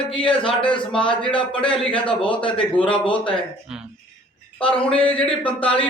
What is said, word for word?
ਕੀ ਹੈ ਸਾਡੇ ਸਮਾਜ ਜਿਹੜਾ ਪੜ੍ਹਿਆ ਲਿਖਿਆ ਤਾਂ ਬਹੁਤ ਹੈ ਤੇ ਗੋਰਾ ਬਹੁਤ ਹੈ, ਪਰ ਹੁਣ ਇਹ ਜਿਹੜੀ ਪੰਤਾਲੀ